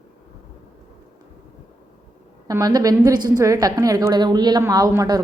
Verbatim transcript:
நம்ம வந்து வெந்துருச்சுன்னு சொல்லி டக்குன்னு எடுக்கக்கூடாது. உள்ளெல்லாம் மாவு மட்டும் இருக்கும்.